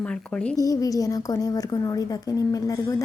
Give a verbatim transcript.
ಮಾಡ್ಕೊಳ್ಳಿ. ಈ ವಿಡಿಯೋನ ಕೊನೆವರೆಗೂ ನೋಡಿದ್ದಕ್ಕೆ ನಿಮ್ಮೆಲ್ಲರಿಗೂ